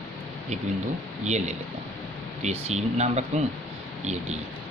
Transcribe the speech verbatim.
एक बिंदु ये ले लेता हूँ, तो ये सी नाम रख दूँ, ये डी।